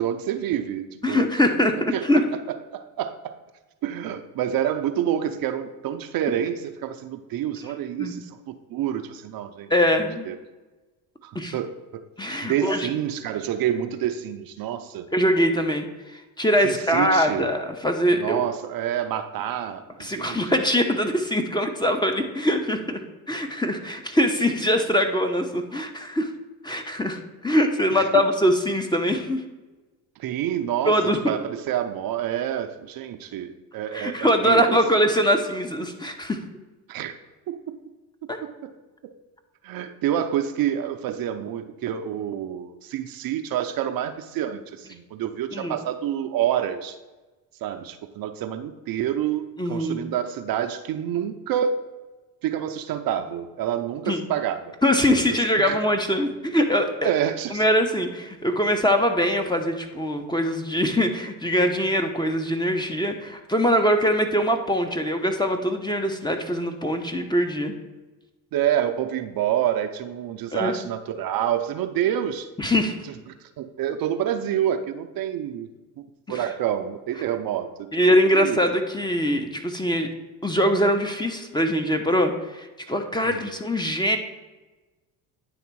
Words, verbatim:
onde você vive? Tipo... Mas era muito louco, assim, que eram tão diferentes, você ficava assim, meu Deus, olha isso, isso é o futuro. Tipo assim, não, gente. É. The Sims, cara, eu joguei muito The Sims, nossa. Eu joguei também. Tirar a escada, fazer... Nossa, eu... é, matar. A psicopatia do The Sims começava ali. The Sims já estragou nosso... Você matava os seus Sims também? Sim, nossa, Todo... para parecer a morte. É, gente... É, é, eu é adorava isso. Colecionar cinzas. Tem uma coisa que eu fazia muito, que o SimCity, eu acho que era o mais viciante, assim. Quando eu vi, eu tinha hum. passado horas, sabe? Tipo, o final de semana inteiro uhum. construindo a cidade que nunca ficava sustentável. Ela nunca se pagava. No SimCity eu jogava um monte também. É, como era assim, eu começava bem, eu fazia, tipo, coisas de, de ganhar dinheiro, coisas de energia. Falei, mano, agora eu quero meter uma ponte ali. Eu gastava todo o dinheiro da cidade fazendo ponte e perdia. É, o povo ia embora, aí tinha um desastre é. natural. Eu falei, meu Deus, eu tô no Brasil, aqui não tem furacão, não tem terremoto. E era engraçado que, tipo assim, os jogos eram difíceis pra gente, reparou? Tipo, cara, tem que ser um gênio.